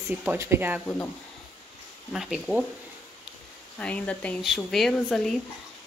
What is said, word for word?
se pode pegar água ou não. Mas pegou. Ainda tem chuveiros ali.